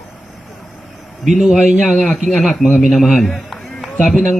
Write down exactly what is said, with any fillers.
Binuhay niya ang aking anak, mga minamahal. Sabi ng